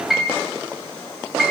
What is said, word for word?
(no speech)